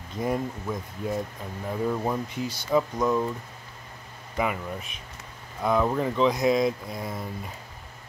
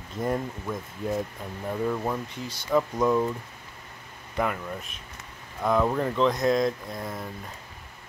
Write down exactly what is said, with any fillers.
again with yet another One Piece upload. Bounty Rush. Uh, we're going to go ahead and